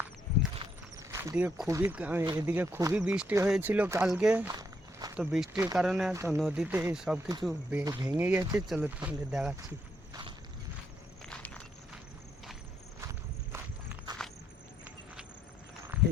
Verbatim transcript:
এদিকে খুবই এদিকে খুবই বৃষ্টি হয়েছিল কালকে, তো বৃষ্টির কারণে তো নদীতে সব কিছু ভেঙে গেছে। চলো তোমাদের দেখাচ্ছি।